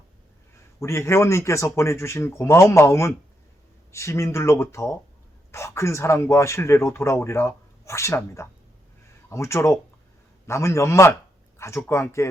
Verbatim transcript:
우리 회원님께서 보내주신 고마운 마음은 시민들로부터 더 큰 사랑과 신뢰로 돌아오리라 확신합니다. 아무쪼록 남은 연말 가족과 함께